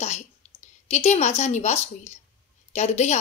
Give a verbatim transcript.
आहे. तिथे माझा निवास होईल. त्या हृदयात